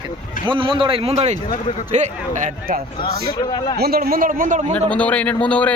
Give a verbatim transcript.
ಮುಂದೆ ಮುಂದೋಡ ಇಲ್ಲಿ ಮುಂದೋಡ ಇಲ್ಲಿ ಮುಂದೋಡು ಮುಂದೋಡು ಮುಂದೋಡು ಮುಂದೋಡು ಮುಂದೋಗ್ರೆ ಇನ್ನೆರಡು ಮುಂದೋಗ್ರೆ